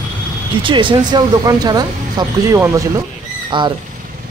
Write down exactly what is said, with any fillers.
কিছু এসেন্সিয়াল দোকান ছাড়া সব কিছুই বন্ধ ছিল। আর